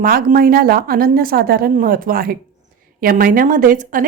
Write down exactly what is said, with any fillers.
माघ महिन्याला अनन्यसाधारण महत्त्व आहे. या महिन्यामध्येच अनेक